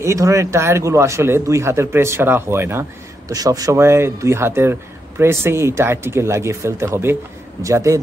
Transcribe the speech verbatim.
এই ধরনের টায়ারগুলো আসলে দুই হাতের প্রেস ছাড়া হয় না, তো সবসময় দুই হাতের প্রেসে এই টায়ারটিকে লাগিয়ে ফেলতে হবে যাতে